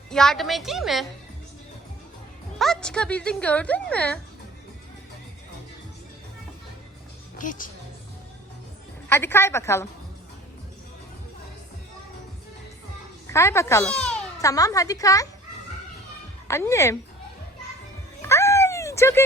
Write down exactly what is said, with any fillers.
Yardım edeyim mi? Bak çıkabildin, gördün mü? Geç. Hadi kay bakalım. Kay bakalım. Tamam hadi kay. Annem. Ay çok